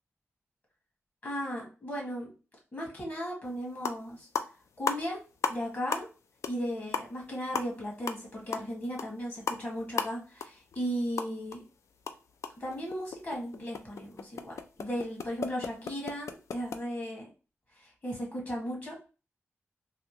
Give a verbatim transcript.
Ah, bueno, más que nada ponemos cumbia de acá y de más que nada rioplatense, porque Argentina también se escucha mucho acá. Y también música en inglés ponemos igual. Del, por ejemplo, Shakira es re, eh, se escucha mucho.